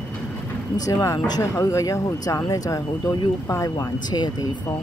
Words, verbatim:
咁小華唔出口嘅一號站呢，就係好多 U-Bike 還車嘅地方。